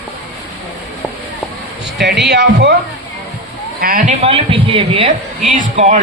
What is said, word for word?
Study of animal behavior is called